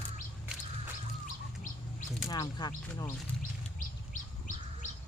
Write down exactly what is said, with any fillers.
งามคักพี่น้อง